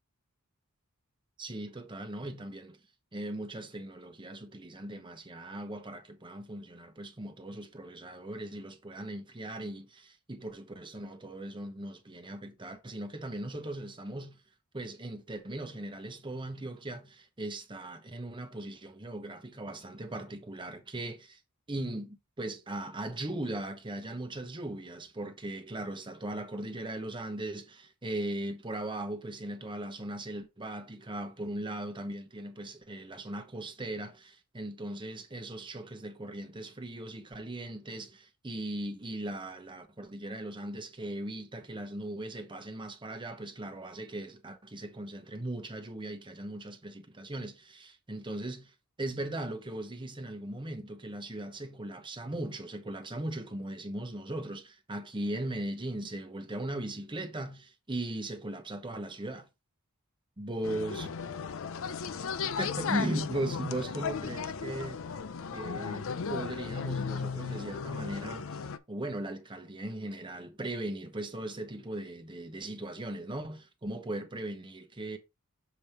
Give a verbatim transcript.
Sí, total, ¿no? Y también eh, muchas tecnologías utilizan demasiada agua para que puedan funcionar pues como todos sus procesadores y los puedan enfriar y, y por supuesto no todo eso nos viene a afectar, sino que también nosotros estamos pues en términos generales todo Antioquia está en una posición geográfica bastante particular que in- pues a- ayuda a que hayan muchas lluvias porque claro está toda la cordillera de los Andes, eh, por abajo pues tiene toda la zona selvática, por un lado también tiene pues eh, la zona costera, entonces esos choques de corrientes fríos y calientes y, y la, la cordillera de los Andes que evita que las nubes se pasen más para allá, pues claro, hace que es- aquí se concentre mucha lluvia y que hayan muchas precipitaciones. Entonces, es verdad lo que vos dijiste en algún momento, que la ciudad se colapsa mucho, se colapsa mucho y como decimos nosotros, aquí en Medellín se voltea una bicicleta y se colapsa toda la ciudad. ¿Vos, What is he still doing research? vos, vos cómo crees que, I que don't know. podríamos nosotros de cierta manera, o bueno, la alcaldía en general, prevenir pues todo este tipo de, de, de situaciones, ¿no? ¿Cómo poder prevenir que